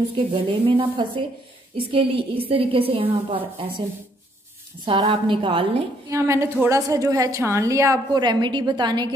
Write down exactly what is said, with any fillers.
उसके गले में ना फंसे, इसके लिए इस तरीके से यहाँ पर ऐसे सारा आप निकाल लें। यहाँ मैंने थोड़ा सा जो है छान लिया आपको रेमेडी बताने के